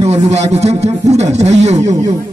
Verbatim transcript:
गर्नुभएको छ पुरा सहयोग